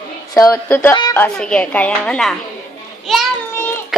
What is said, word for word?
So, tuto. O, sige. Kaya mo na.